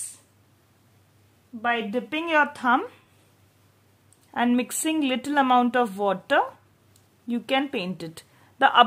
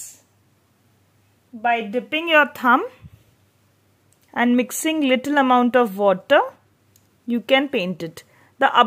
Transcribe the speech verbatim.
by dipping your thumb and mixing little amount of water, you can paint it. The